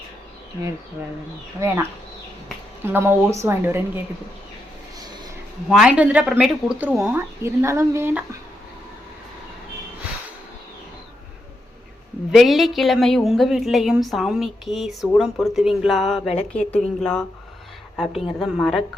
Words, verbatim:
வேணாம் எங்கள் அம்மா ஓசு வாங்கிட்டு வரேன்னு கேட்குது. வாங்கிட்டு வந்துட்டு அப்புறமேட்டு கொடுத்துருவோம், இருந்தாலும் வேணாம். வெள்ளிக்கிழமை உங்கள் வீட்லேயும் சாமிக்கு சூடம் பொருத்துவீங்களா, விளக்கு ஏற்றுவீங்களா அப்படிங்கிறத மறக்க